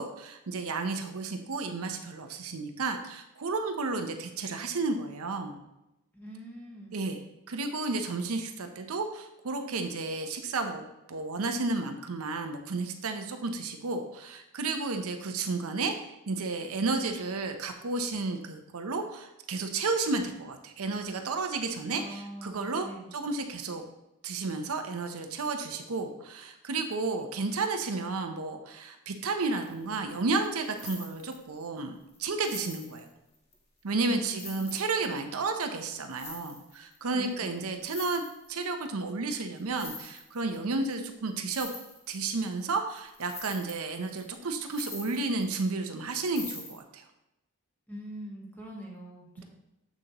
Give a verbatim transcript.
이제 양이 적으시고 입맛이 별로 없으시니까 그런 걸로 이제 대체를 하시는 거예요. 음. 예. 그리고 이제 점심 식사 때도 그렇게 이제 식사 뭐, 뭐 원하시는 만큼만 뭐 근육 식단에 조금 드시고, 그리고 이제 그 중간에 이제 에너지를 갖고 오신 그걸로 계속 채우시면 될 것 같아요. 에너지가 떨어지기 전에 그걸로 네. 조금씩 계속 드시면서 에너지를 채워주시고, 그리고 괜찮으시면 뭐 비타민이라든가 영양제 같은 걸 조금 챙겨 드시는 거예요. 왜냐면 지금 체력이 많이 떨어져 계시잖아요. 그러니까 이제 체너, 체력을 좀 올리시려면 그런 영양제도 조금 드셔, 드시면서 약간 이제 에너지를 조금씩 조금씩 올리는 준비를 좀 하시는 게 좋을 것 같아요. 음, 그러네요.